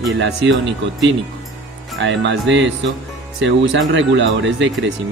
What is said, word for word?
y el ácido nicotínico. Además de esto, se usan reguladores de crecimiento.